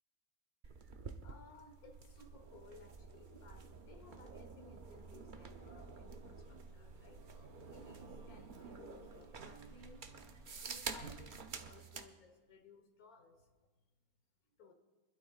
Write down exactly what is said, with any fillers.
Um, it's super cold actually, but they have amazing incentives like uh, when you constructor, like E Vs can improve battery recycling, which is reduce tolls toll.